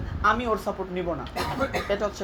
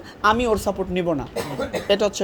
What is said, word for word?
আমি ওর সাপোর্ট নিব না, এটা হচ্ছে